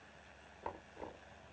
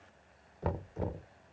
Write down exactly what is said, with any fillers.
(no speech)